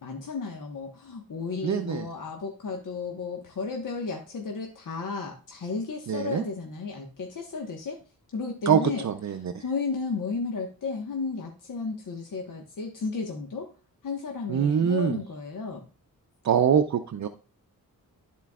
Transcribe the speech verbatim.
많잖아요. 뭐 오이 뭐 네네. 아보카도 뭐 별의별 야채들을 다 잘게 썰어야 네. 되잖아요, 얇게 채 썰듯이. 그러기 어 때문에 그쵸. 네네. 저희는 모임을 할 때 한 야채 한 두세 가지 두 개 정도 한 사람이 해 오는 음. 거예요. 어 그렇군요.